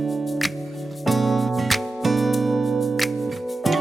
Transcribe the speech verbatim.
(no speech)